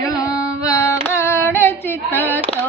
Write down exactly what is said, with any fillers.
વગડ ચિત્ત